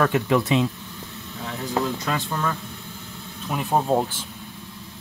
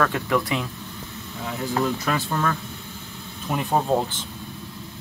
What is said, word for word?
circuit built in. Uh, here's a little transformer, twenty-four volts.